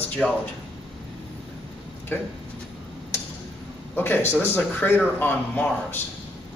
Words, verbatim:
geology. Okay? Okay, so this is a crater on Mars.